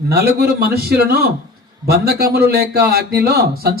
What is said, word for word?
నలుగురు మనుష్యులను బంధకములు లేక అగ్నిలో సంచ